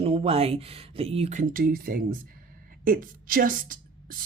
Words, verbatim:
way that you can do things. It's just